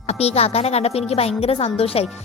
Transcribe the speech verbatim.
അപ്പോൾ ഈ കാക്കാനെ കണ്ടപ്പോൾ എനിക്ക് ഭയങ്കര സന്തോഷമായി.